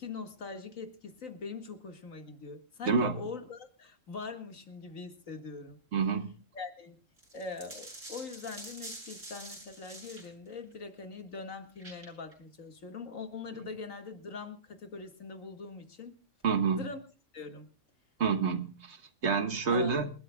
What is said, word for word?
nostaljik etkisi benim çok hoşuma gidiyor. Değil Sanki mi? orada varmışım gibi hissediyorum. Hı hı. Yani e, o yüzden de Netflix'ten mesela girdiğimde direkt hani dönem filmlerine bakmaya çalışıyorum. Onları da genelde dram kategorisinde bulduğum için Hı hı. dram istiyorum. Hı hı. Yani şöyle,